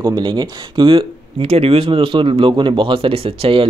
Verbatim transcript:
को मिलेंगे, क्योंकि इनके रिव्यूज़ में दोस्तों लोगों ने बहुत सारी सच्चाई